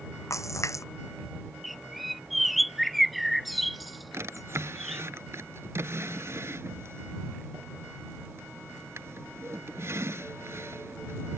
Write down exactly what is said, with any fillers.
(no speech)